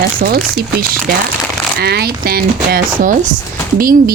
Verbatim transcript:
pesos. Si fish da ay ten pesos. Bing